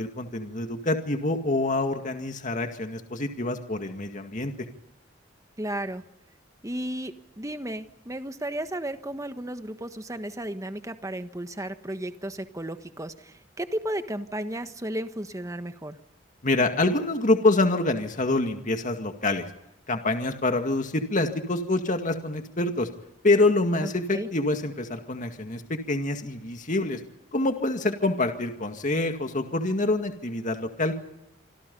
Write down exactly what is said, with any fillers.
el contenido educativo o a organizar acciones positivas por el medio ambiente. Claro. Y dime, me gustaría saber cómo algunos grupos usan esa dinámica para impulsar proyectos ecológicos. ¿Qué tipo de campañas suelen funcionar mejor? Mira, algunos grupos han organizado limpiezas locales, campañas para reducir plásticos o charlas con expertos, pero lo más Ok. efectivo es empezar con acciones pequeñas y visibles, como puede ser compartir consejos o coordinar una actividad local.